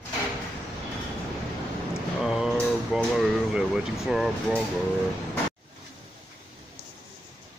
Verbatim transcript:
Our burger, we're waiting for our burger.